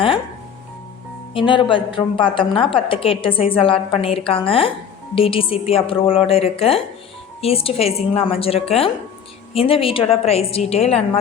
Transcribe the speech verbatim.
இன்னொரு பெட்ரூம் பார்த்தோம்னா பத்துக்கு எட்டு சைஸ் அலாட் பண்ணியிருக்காங்க. டிடிசிபி அப்ரூவலோடு இருக்குது. ஈஸ்ட் ஃபேஸிங்கில் அமைஞ்சிருக்கு. இந்த வீட்டோட ப்ரைஸ் டீட்டெயில் அண்ட்